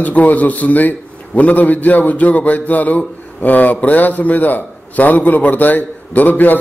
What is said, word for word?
సాధించుకోవాల్సి వస్తుంది. ఉన్నత విద్యా ఉద్యోగ ప్రయత్నాలు ప్రయాసం మీద సానుకూల పడతాయి. దురభ్యాస